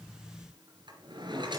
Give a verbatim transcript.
(no speech)